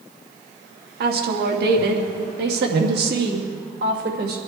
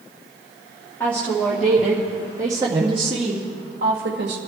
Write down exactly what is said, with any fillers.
As to Lord David, they sent him to sea off the coast